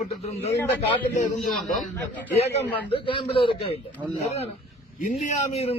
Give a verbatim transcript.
இந்த காட்டுல இருந்து ஏகம் வந்து கேம்பில் இருக்கவில்லை. இந்தியா மீது